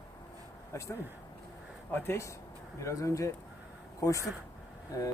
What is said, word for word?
Açtın mı? Ateş. Biraz önce koştuk. Ee,